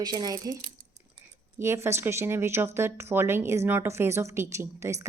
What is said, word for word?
Question आए थे। ये फर्स्ट क्वेश्चन है, which of the following is not a phase of teaching. तो इसका